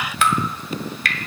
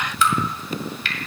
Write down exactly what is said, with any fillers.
(no speech)